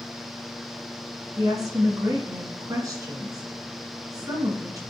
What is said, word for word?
He asked him a great many questions, some of which